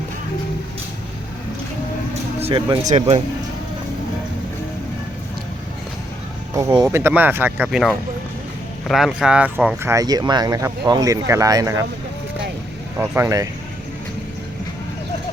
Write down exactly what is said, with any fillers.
เสิร์ชเบิ้งเสิร์ชเบิ้งโอ้โหเป็นตะมาคักครับพี่น้องร้านค้าของขายเยอะมากนะครับของเล่นกระไรนะครับขอฟังหน่อย